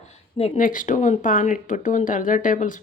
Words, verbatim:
next ಒಂದು PAN ಇಟ್ಬಿಟ್ಟು ಒಂದು ಅರ್ಧ ಟೇಬಲ್ ಸ್ಪೂನ್